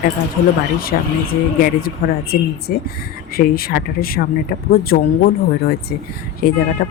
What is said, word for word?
একটা কাজ হলো, বাড়ির সামনে যে গ্যারেজ ঘর আছে নিচে, সেই শাটারের সামনেটা পুরো জঙ্গল হয়ে রয়েছে। সেই জায়গাটা